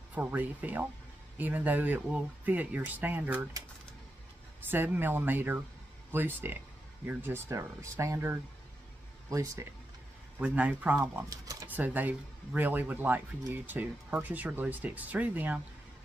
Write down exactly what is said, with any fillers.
for refill, even though it will fit your standard seven millimeter glue stick. You're just a standard glue stick with no problem. So they really would like for you to purchase your glue sticks through them